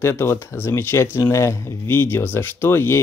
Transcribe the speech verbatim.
это вот замечательное видео, за что ей